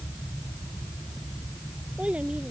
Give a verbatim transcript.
Hola, mira.